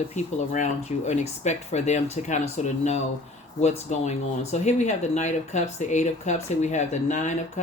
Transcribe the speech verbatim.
the people around you and expect for them to kind of sort of know what's going on. So here we have the Knight of Cups, the Eight of Cups. Here we have the Nine of Cups.